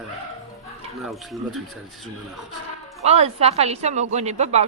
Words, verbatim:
რა უცილებლად ვიცარიც ის უნდა ნახოს. ყველაზე სახალისო მოგონება